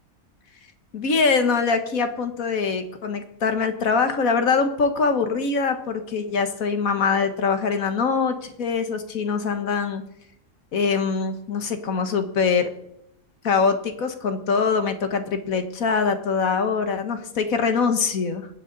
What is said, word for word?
Bien, hola, aquí a punto de conectarme al trabajo. La verdad, un poco aburrida porque ya estoy mamada de trabajar en la noche. Esos chinos andan, em, no sé, como súper caóticos con todo. Me toca triple echada a toda hora. No, estoy que renuncio.